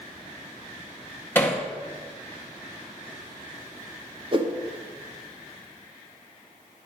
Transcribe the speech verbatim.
(no speech)